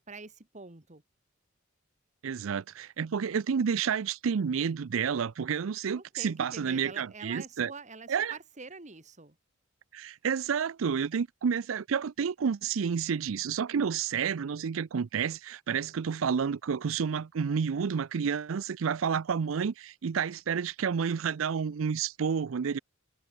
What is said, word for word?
Pra esse ponto. Exato. É porque eu tenho que deixar de ter medo dela, porque eu não sei o Não que que tem se que ter passa na medo, minha ela ela é cabeça. sua ela é sua É. parceira nisso. Exato, eu tenho que começar pior que eu tenho consciência disso, só que meu cérebro, não sei o que acontece, parece que eu tô falando que eu que eu sou uma um miúdo, uma criança que vai falar com a mãe, e tá à espera de que a mãe vá dar um um esporro nele.